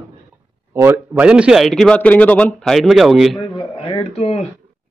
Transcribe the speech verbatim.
और भाईजान इसकी हाइट की बात करेंगे तो अपन हाइट में क्या होंगे? हाइट तो